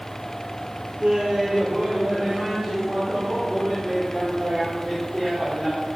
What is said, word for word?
Ke